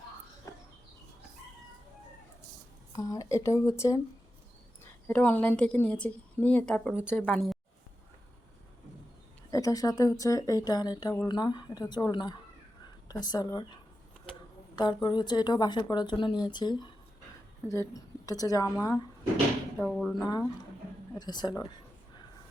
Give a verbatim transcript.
আর এটাও হচ্ছে এটা অনলাইন থেকে নিয়েছি, নিয়ে তারপর হচ্ছে বানিয়ে। এটার সাথে হচ্ছে এইটা আর এটা ওড়না, এটা হচ্ছে ওড়না, এটা সালোয়ার। তারপর হচ্ছে এটাও বাসায় পরার জন্য নিয়েছি, যে এটা হচ্ছে জামা, এটা ওড়না, এটা সালোয়ার।